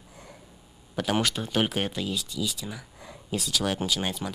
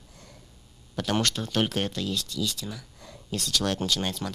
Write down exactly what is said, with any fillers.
Потому что только это есть истина. Если человек начинает смотреть